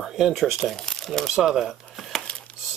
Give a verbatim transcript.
Interesting. I never saw that.